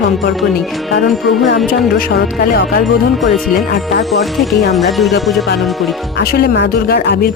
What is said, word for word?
সম্পর্ক নেই, কারণ প্রভু রামচন্দ্র শরৎকালে অকাল বোধন করেছিলেন আর তারপর থেকেই আমরা দুর্গাপুজো পালন করি। আসলে মা দুর্গার আবির্ভাব